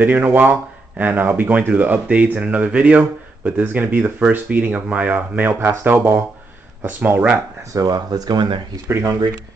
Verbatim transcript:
video in a while, and I'll be going through the updates in another video. But this is going to be the first feeding of my uh, male pastel ball, a small rat. So uh, let's go in there. He's pretty hungry.